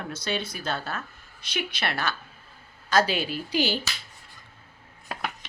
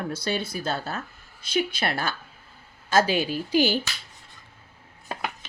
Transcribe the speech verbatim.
ಅನ್ನು ಸೇರಿಸಿದಾಗ ಶಿಕ್ಷಣ. ಅದೇ ರೀತಿ